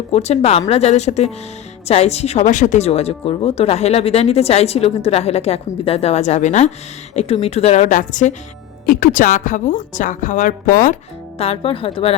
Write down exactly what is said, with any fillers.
করছেন বা আমরা যাদের সাথে চাইছি সবার সাথে যোগাযোগ করব। তো রাহেলা বিদায় নিতে চাইছিল, কিন্তু রাহেলাকে এখন বিদায় দেওয়া যাবে না, একটু মিঠু দ্বারাও ডাকছে, একটু চা খাবো, চা খাওয়ার পর তারপর হয়তোবা